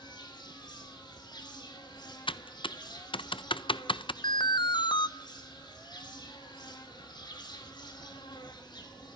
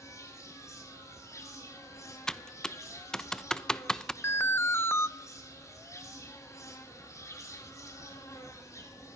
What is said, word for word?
(no speech)